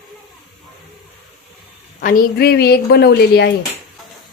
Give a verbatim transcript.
आणि ग्रेव्ही एक बनवलेली आहे.